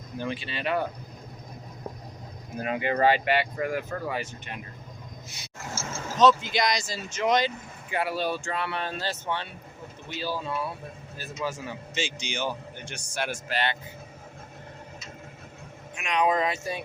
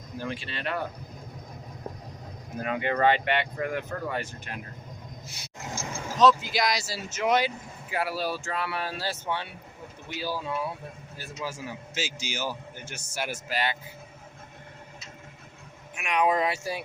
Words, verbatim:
and then we can head up. And then I'll get a ride back for the fertilizer tender. Hope you guys enjoyed. Got a little drama in this one with the wheel and all, but it wasn't a big deal. It just set us back an hour, I think.